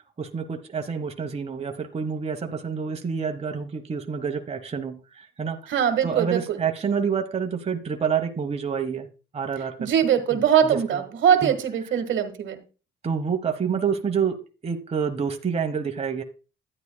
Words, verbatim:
उसमें कुछ ऐसा इमोशनल सीन हो या फिर कोई मूवी ऐसा पसंद हो इसलिए यादगार हो क्योंकि उसमें गज़ब का एक्शन हो, है ना? हाँ, तो बिल्कुल, अगर इस बिल्कुल। एक्शन वाली बात करें तो फिर ट्रिपल आर एक मूवी जो आई है, आरआरआर जी, करके बिल्कुल, बहुत उम्दा, जिसका बहुत ही हुँ, अच्छी भी फ़िल फ़िल्म थी वो। तो वो काफ़ी मतलब उसमें जो एक दोस्ती का एंगल दिखाया गया